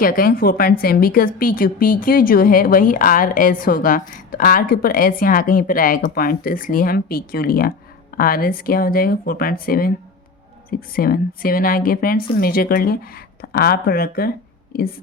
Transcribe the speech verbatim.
क्या करेंगे four point seven, because P Q P Q जो है वही आर एस होगा, तो आर के ऊपर एस यहाँ कहीं पर आएगा पॉइंट, तो इसलिए हम पी क्यू लिया। आर एस क्या हो जाएगा four point seven six seven, seven आ गया फ्रेंड्स, मेजर कर लिया। तो आर पर रखकर इस